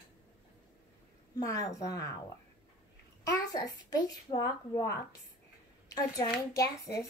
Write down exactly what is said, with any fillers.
miles an hour. As a spacewalk rocks, a giant gases